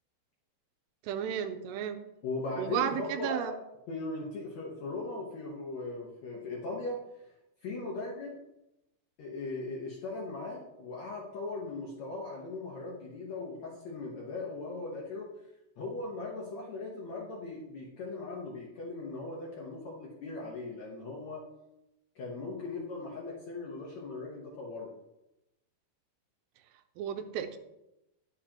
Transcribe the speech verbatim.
تمام تمام. وبعدين وبعد كده؟ بقى فيورنتي في, في روما وفي في, في ايطاليا في مدرب ا- ا- اشتغل معاه وقعد طور من مستواه وعلمه مهارات جديده وحسن من ادائه وهو الى اخره. هو النهارده صلاح لغايه النهارده بي بيتكلم عنه، بيتكلم ان هو ده كان له فضل كبير عليه، لان هو كان ممكن يفضل محلك سر لولاش ان الراجل ده طوره. هو بالتأكيد